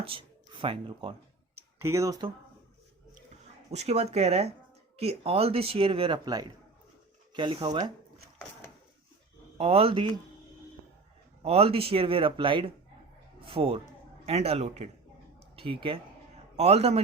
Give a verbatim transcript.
Final call. ठीक है दोस्तों, उसके बाद कह रहा है कि all the share where applied, क्या लिखा हुआ है, all the all the share where applied for and allotted. ठीक है, ऑल द